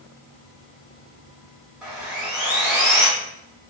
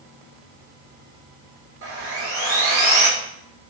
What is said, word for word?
(no speech)